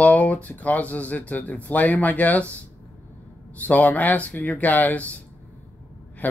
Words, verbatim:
It causes it to inflame, I guess. So I'm asking you guys,